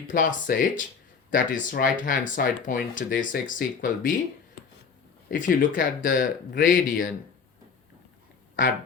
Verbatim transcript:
plus h, that is right hand side point to this x equal b. If you look at the gradient at